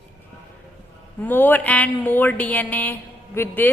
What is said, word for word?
more and more D N A with this